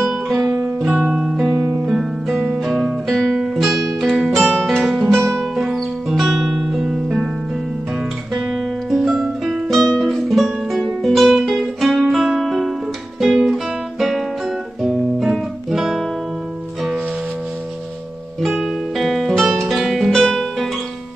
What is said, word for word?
(no speech)